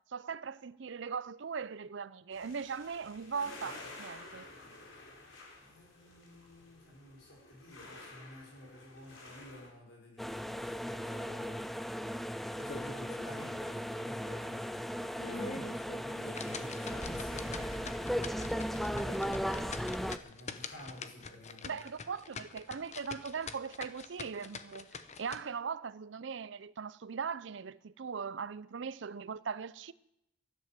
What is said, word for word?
sto sempre a sentire le cose tue e delle tue amiche, invece a me ogni volta niente. Great to spend time with my lass and love. Beh, ti do conto perché è talmente tanto tempo che fai così e anche una volta secondo me mi hai detto una stupidaggine perché tu avevi promesso che mi portavi al cinema